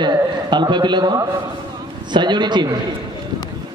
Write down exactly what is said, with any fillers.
alpha पिला सजोड़ी